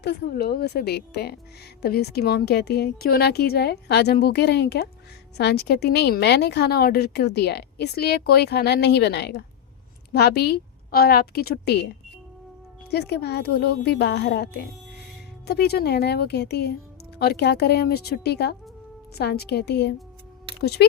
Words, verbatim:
तो सब लोग उसे देखते हैं। तभी उसकी मॉम कहती है क्यों ना की जाए, आज हम भूखे रहें क्या? सांझ कहती नहीं, मैंने खाना ऑर्डर कर दिया है इसलिए कोई खाना नहीं बनाएगा, भाभी और आपकी छुट्टी है। जिसके बाद वो लोग भी बाहर आते हैं। तभी जो नैना है वो कहती है और क्या करें हम इस छुट्टी का? सांझ कहती है कुछ भी